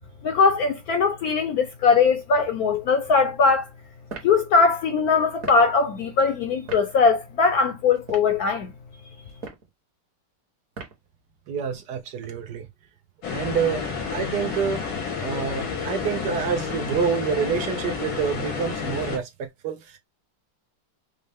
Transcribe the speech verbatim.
Because instead of feeling discouraged by emotional setbacks, you start seeing them as a part of deeper healing process that unfolds over time. Yes, absolutely. And uh, I think, uh, uh, I think uh, as you grow, the relationship with uh, becomes more respectful